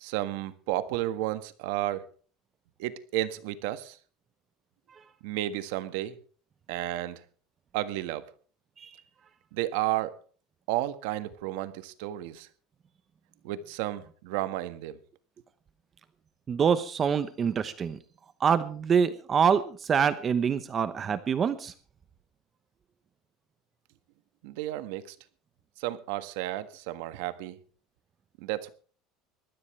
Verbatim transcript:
Some popular ones are It Ends With Us, Maybe Someday, and Ugly Love. They are all kind of romantic stories with some drama in them. Those sound interesting. Are they all sad endings or happy ones? They are mixed. Some are sad, some are happy. That's